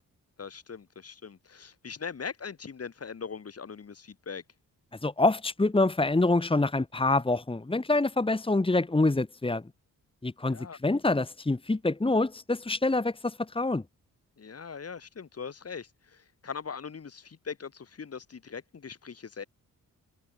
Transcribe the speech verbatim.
Das stimmt, das stimmt. Wie schnell merkt ein Team denn Veränderungen durch anonymes Feedback? Also oft spürt man Veränderungen schon nach ein paar Wochen, wenn kleine Verbesserungen direkt umgesetzt werden. Je Ja, konsequenter das Team Feedback nutzt, desto schneller wächst das Vertrauen. ja, ja, stimmt, du hast recht. Kann aber anonymes Feedback dazu führen, dass die direkten Gespräche